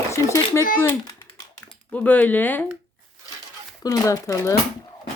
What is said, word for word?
Şimşek McQueen. Bu böyle. Bunu da atalım.